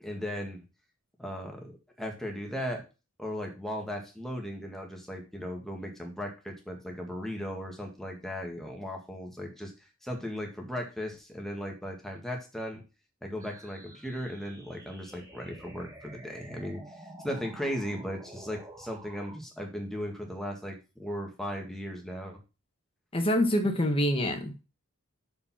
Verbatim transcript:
And then uh, after I do that, or like while that's loading, then I'll just like, you know, go make some breakfast with like a burrito or something like that, you know, waffles, like just something like for breakfast. And then like by the time that's done, I go back to my computer and then like I'm just like ready for work for the day. I mean, it's nothing crazy, but it's just like something I'm just I've been doing for the last like four or five years now. It sounds super convenient.